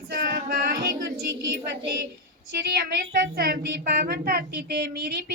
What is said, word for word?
ਵਾਹਿਗੁਰੂ ਜੀ ਕੀ ਫਤਿਹ। ਸ਼੍ਰੀ ਅੰਮ੍ਰਿਤਸਰ ਸਾਹਿਬ ਦੀ ਪਾਵਨ ਧਰਤੀ ਤੇ ਮੀਰੀ